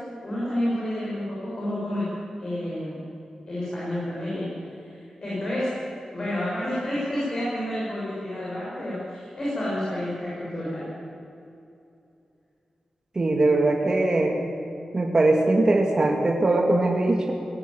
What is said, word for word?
Uno también puede ver un poco cómo comen eh, el español también. Entonces, bueno, parece que te estoy haciendo el publicidad, ¿verdad? Pero es toda una experiencia cultural. Sí, de verdad que me parece interesante todo lo que me has dicho.